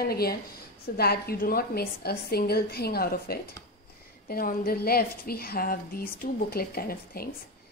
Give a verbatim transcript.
and again so that you do not miss a single thing out of it. Then on the left we have these two booklet kind of things.